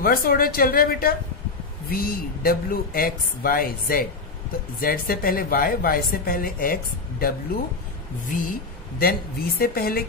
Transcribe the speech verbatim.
reverse order चल रहा है बेटा, V W X Y Z, तो Z से पहले Y, Y से पहले X, W V, then V से पहले